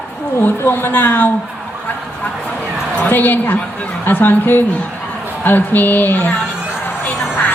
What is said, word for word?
โอ้โหตวงมะนาวใจเย็นค่ะอ่ะช้อนครึ่งโอเค